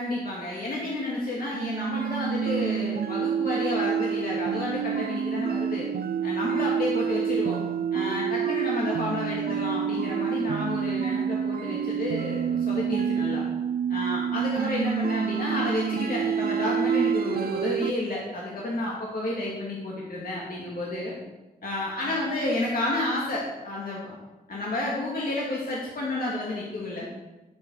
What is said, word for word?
கண்டிப்பாங்க. எனக்கு என்ன நினைச்சேன்னா, ஏன் நமக்கு தான் வந்துட்டு வகுப்பு வாரியா வரது இல்ல. அது பாட்டுக்கு கட்டணம் இன்னைக்கு தானே வருது. அ நம்மளும் அப்படியே போட்டு வச்சுருவோம். அ டக்குனு நம்ம அந்த ஃபார்முலாவ எடுத்துடலாம் அப்படிங்கிற மாரி நான் ஒரு நெனப்புல போட்டு வச்சது சொதப்பிருச்சு நல்லா. அ அதுக்கப்புறம் என்ன பண்ணேன் அப்படின்னா, அத வச்சுக்கிட்டேன். இப்ப அந்த டாக்குமெண்ட் எனக்கு ஒரு உதவியே இல்ல. அதுக்கப்புறம் நான் அப்பப்பவே டைப் பண்ணி போட்டுட்டு இருந்தேன் அப்படிங்கும்போது, அ ஆனா வந்து எனக்கு ஆனா ஆசை. அந்த நம்ம Googleலாம் போய் சர்ச் பண்ணோம்னா அது வந்து நிக்கும்ல.